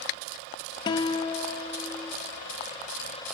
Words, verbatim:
(no speech)